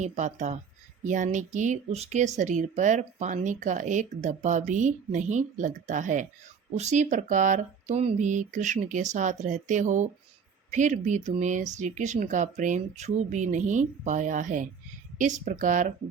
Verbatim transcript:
नहीं पाता, यानी कि उसके शरीर पर पानी का एक धब्बा भी नहीं लगता है। उसी प्रकार तुम भी कृष्ण के साथ रहते हो, फिर भी तुम्हें श्री कृष्ण का प्रेम छू भी नहीं पाया है। इस प्रकार